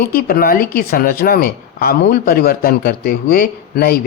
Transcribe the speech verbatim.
की प्रणाली की संरचना में आमूल परिवर्तन करते हुए नई